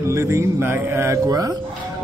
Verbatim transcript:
Living Niagara.